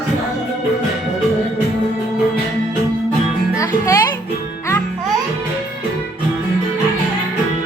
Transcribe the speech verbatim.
Hey!